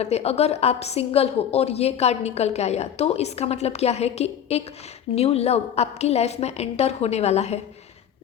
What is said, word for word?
करते। अगर आप सिंगल हो और ये कार्ड निकल के आया तो इसका मतलब क्या है कि एक न्यू लव आपकी लाइफ में एंटर होने वाला है।